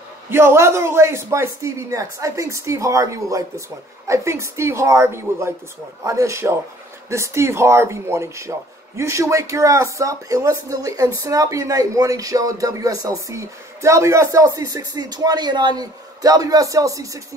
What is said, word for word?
Yo, Leather Lace by Stevie Nicks. I think Steve Harvey would like this one. I think Steve Harvey would like this one on his show, the Steve Harvey Morning Show. You should wake your ass up and listen to and Synapia Night Morning Show, W S L C, W S L C sixteen twenty, and on W S L C sixteen